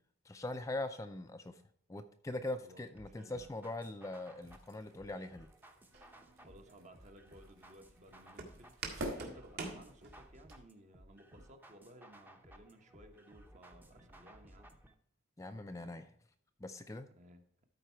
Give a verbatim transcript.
ترشح لي حاجة عشان اشوفها، وكده كده بتتك- ما تنساش موضوع ال- القناة اللي تقولي عليها دي. خلاص هبعتها لك برضه دلوقتي بعد ما نقفل. تقدر على صوتك يعني، انا انبسطت والله لما اتكلمنا شويه دول، فعشان يعني ها. يا عم من عينيا، بس كده. آه،